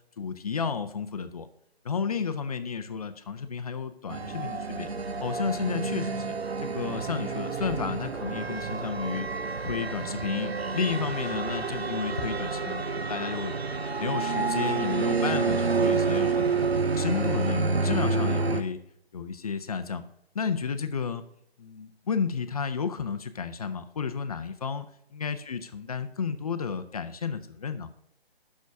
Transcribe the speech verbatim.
主题要丰富得多。然后另一个方面，你也说了，长视频还有短视频的区别，好像现在确实是这个，像你说的，算法它可能也更倾向于推短视频。另一方面呢，那正因为推短视频，大家又没有时间，也没有办法去做一些很深度的内容，质量上也会有一些下降。那你觉得这个嗯问题它有可能去改善吗？或者说哪一方应该去承担更多的改善的责任呢？